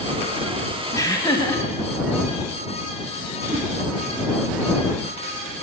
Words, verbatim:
(no speech)